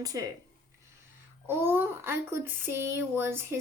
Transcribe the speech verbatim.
too. All I could see was his